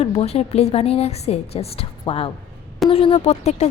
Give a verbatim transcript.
বসার প্লেস বানিয়ে রাখছে, জাস্ট ওয়াও। সুন্দর সুন্দর প্রত্যেকটা